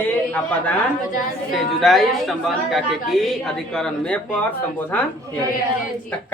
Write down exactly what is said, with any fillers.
अपदान से जुदाई संबंध का के की अधिकरण में पर संबोधन